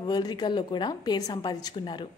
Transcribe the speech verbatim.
World రికార్డులో కూడా పేరు సంపాదించుకున్నారు.